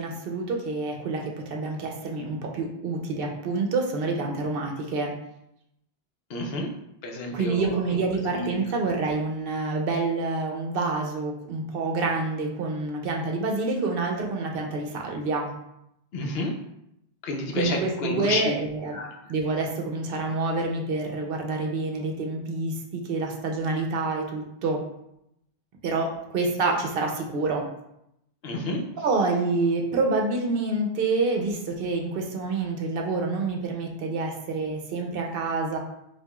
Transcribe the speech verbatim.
In assoluto che è quella che potrebbe anche essermi un po' più utile appunto, sono le piante aromatiche. Mh-mh. Per Quindi io come esempio idea di partenza basilico. vorrei un bel un vaso un po' grande con una pianta di basilico e un altro con una pianta di salvia. Mh-mh. Quindi ti Quindi piace anche queste poi in due, cucina ehm, devo adesso cominciare a muovermi per guardare bene le tempistiche, la stagionalità e tutto. Però questa ci sarà sicuro. Mh-mh. Poi probabilmente, visto che in questo momento il lavoro non mi permette di essere sempre a casa